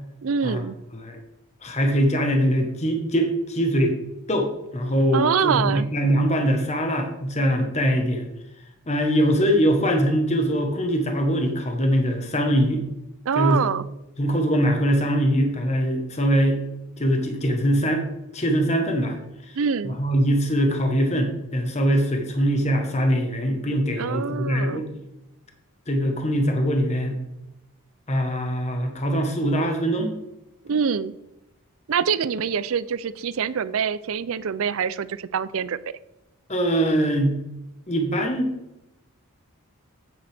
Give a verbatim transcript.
嗯，呃，还可以加点那个鸡鸡鸡嘴豆，然后做成哦，凉凉拌的沙拉，这样带一点。啊、有时有换成就是说空气炸锅里烤的那个三文鱼，就是哦，从 Costco 买回来三文鱼，把它稍微就是剪剪成三，切成三份吧，然嗯，后一次烤一份，嗯，稍微水冲一下，撒点盐，不用给油，只是在哦，这个空气炸锅里面啊、烤上十五到二十分钟。嗯，那这个你们也是就是提前准备，前一天准备，还是说就是当天准备？呃，一般